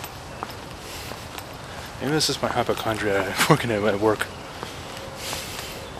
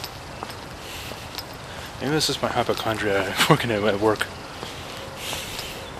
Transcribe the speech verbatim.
Maybe this is my hypochondria working at work.